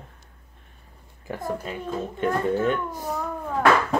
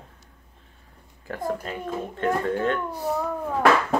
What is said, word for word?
Got some ankle pivot.